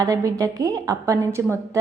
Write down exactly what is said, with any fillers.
ఆడబిడ్డకి అప్పటి నుంచి మొత్తం